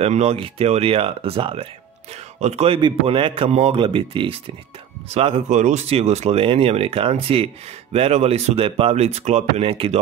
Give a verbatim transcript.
mnogih teorija zavere, od kojih bi poneka mogla biti istinita. Svakako Rusi, Jugosloveni, Amerikanci verovali su da je Pavelić sklopio neki